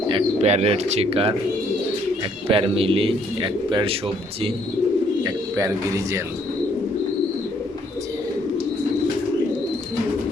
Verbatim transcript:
এক pair red চিকার, এক pair মিলি, এক পেয়ার সবজি, এক পেয়ার গ্রিজেল।